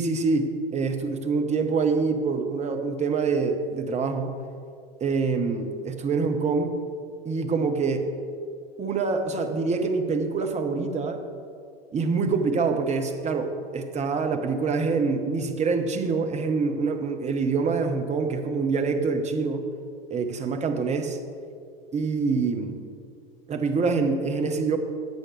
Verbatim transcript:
sí, sí, eh, estu- estuve un tiempo ahí por una- un tema de, de trabajo. Eh, estuve en Hong Kong y como que una, o sea, diría que mi película favorita, y es muy complicado porque es, claro, está, la película es en, ni siquiera en chino, es en una- un- el idioma de Hong Kong, que es como un dialecto del chino, eh, que se llama cantonés, y la película es en, es en ese idioma.